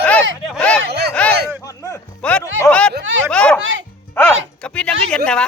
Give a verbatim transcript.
เฮ้ยเฮ้ยเฮ้ยเปิดเปิดเปิดกระปิดยังก็เย็นแต่ปะ